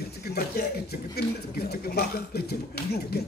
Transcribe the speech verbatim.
You